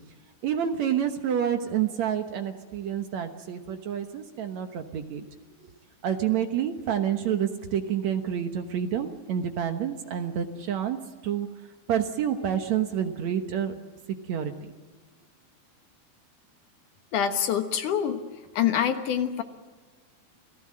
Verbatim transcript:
Even failures provides insight and experience that safer choices cannot replicate. Ultimately, financial risk taking can create a freedom, independence, and the chance to pursue passions with greater security. That's so true. And I think